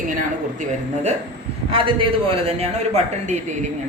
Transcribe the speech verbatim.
ഇങ്ങനെയാണ് കുർത്തി വരുന്നത്. ആദ്യത്തേതുപോലെ തന്നെയാണ്, ഒരു ബട്ടൺ ഡീറ്റെയിലിംഗ് ഉണ്ട്.